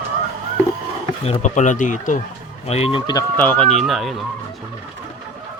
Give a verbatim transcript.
Meron pa pala dito. Ayun yung pinakita ko kanina. Ayun o. Oh.